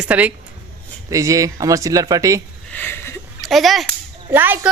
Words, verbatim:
তারিখ এই যে আমার চিল্লার পার্টি এই যে লাইক